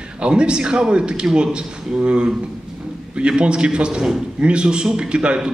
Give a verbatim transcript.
А вони всі хавають такі от е, японський фастфуд. Місо-суп і кидають туди